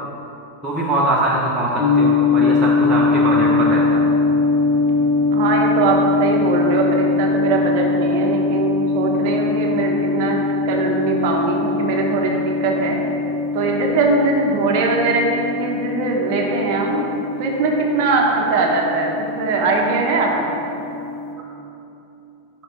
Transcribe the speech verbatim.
तो भी बहुत आसानी से पहुँच सकते हो और ये सब कुछ आपके बजट पर रहता है। हाँ, ये तो आप सही बोल रहे हो, पर इतना तो मेरा बजट नहीं है, लेकिन सोच रही हूँ कि मैं इतना चल नहीं पाऊंगी क्योंकि मेरे थोड़ी सी दिक्कत है। तो ये जैसे हम जैसे घोड़े वगैरह जैसी चीज जैसे लेते हैं हम, तो इसमें कितना खर्चा आ जाता है, कुछ आइडिया है आपको?